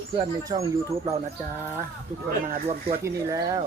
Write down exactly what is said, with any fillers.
เพื่อนในช่อง ยูทูบ เรานะจ๊ะทุกคนมารวมตัวที่นี่แล้ว